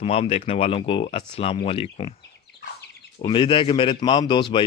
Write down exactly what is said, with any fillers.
तमाम देखने वालों को अस्सलाम वालेकुम। उम्मीद है कि मेरे तमाम दोस्त भाई